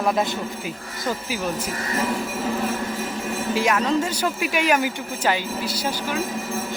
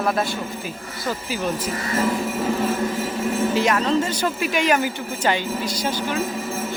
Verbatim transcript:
আলাদা শক্তি, সত্যি বলছি। এই আনন্দের শক্তিটাই আমি টুকু চাই, বিশ্বাস করুন।